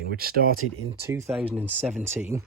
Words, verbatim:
which started in two thousand seventeen.